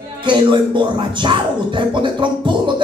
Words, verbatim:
que lo emborracharon. Ustedes ponen trompudo.